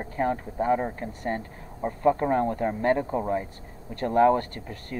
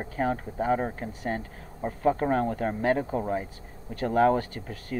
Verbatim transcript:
account without our consent, or fuck around with our medical rights, which allow us to pursue